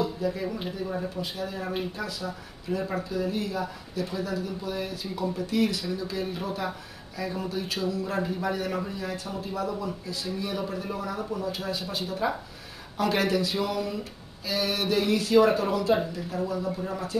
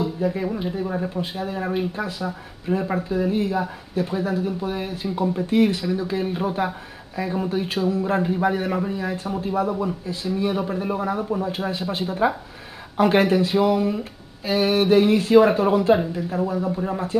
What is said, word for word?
ya que, bueno, ya te digo, la responsabilidad de ganar hoy en casa, primer partido de liga, después de tanto tiempo de, sin competir, sabiendo que el Rota, eh, como te he dicho, es un gran rival y además venía, está motivado, bueno, ese miedo a perderlo ganado, pues nos ha hecho dar ese pasito atrás, aunque la intención eh, de inicio era todo lo contrario, intentar jugar en campo más tiempo.